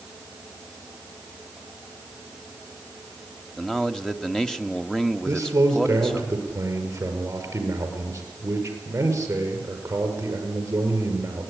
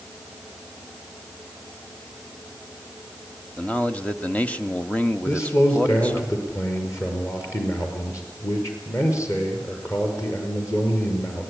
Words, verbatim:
The knowledge that the nation will ring with This its slows plaudits down of the plane from lofty mountains, which men say are called the Amazonian mountains.